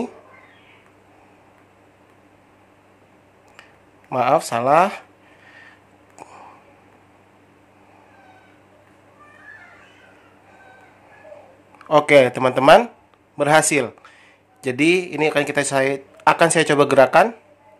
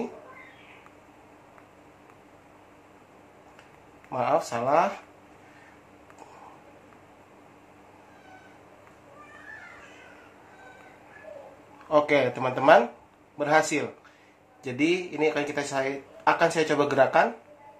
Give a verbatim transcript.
Maaf, salah. Oke, teman-teman, berhasil. Jadi ini akan kita saya akan saya coba gerakan.